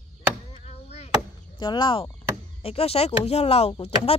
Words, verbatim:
cho lâu ấy có sấy cũng cho lâu cũng chẳng có